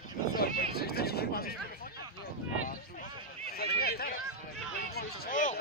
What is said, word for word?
O!